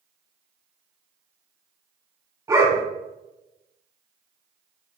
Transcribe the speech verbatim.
(no speech)